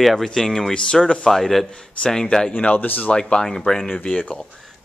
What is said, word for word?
everything and we certified it, saying that, you know, this is like buying a brand new vehicle.